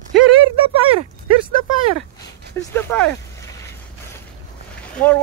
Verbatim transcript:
Here, here, the fire. Here's the fire. Here's the fire. More